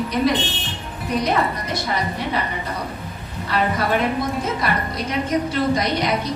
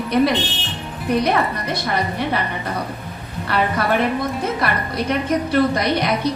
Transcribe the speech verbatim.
ML তেলে আপনাদের সারাদিনের রান্নাটা হবে। আর খাবারের মধ্যে এটার ক্ষেত্রেও তাই, একই